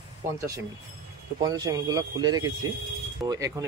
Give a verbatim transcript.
পঞ্চাশ M L. তো পঞ্চাশ এম এল গুলো খুলে রেখেছি। তো এখন